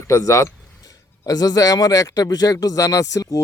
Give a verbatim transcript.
একটা জাত। আচ্ছা আচ্ছা, আমার একটা বিষয় একটু জানার ছিল,